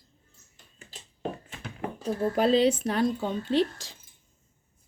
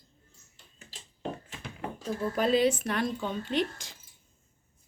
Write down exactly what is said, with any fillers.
তো গোপালের স্নান কমপ্লিট।